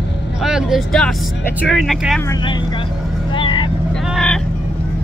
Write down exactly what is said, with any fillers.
Oh, look, there's dust. It's in the camera. There you go.